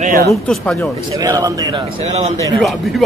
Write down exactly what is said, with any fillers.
Producto español. Que se vea la bandera. Que se vea la bandera. Viva, viva.